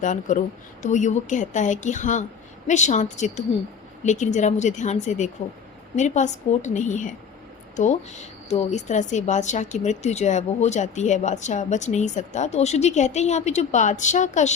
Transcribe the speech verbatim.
दान करो। तो वो युवक कहता है कि हाँ मैं शांत चित्त हूँ, लेकिन ज़रा मुझे ध्यान से देखो, मेरे पास कोट नहीं है। तो तो इस तरह से बादशाह की मृत्यु जो है वो हो जाती है, बादशाह बच नहीं सकता। तो ओशो जी कहते हैं यहाँ पे जो बादशाह का